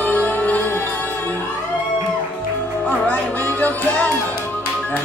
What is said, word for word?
All right, way to go, Ken.